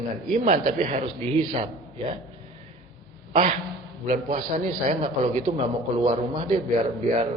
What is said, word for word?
dengan iman, tapi harus dihisab, ya. Ah, bulan puasa nih saya nggak, kalau gitu nggak mau keluar rumah deh, biar biar